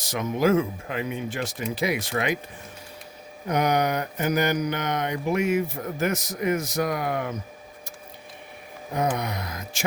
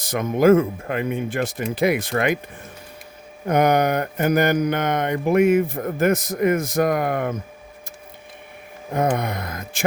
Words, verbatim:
some lube. I mean, just in case, right? Uh, and then uh, I believe this is uh, uh,